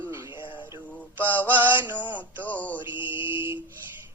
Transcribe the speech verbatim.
ರೂಪವನು ತೋರಿ